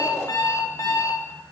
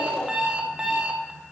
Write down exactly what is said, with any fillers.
(no speech)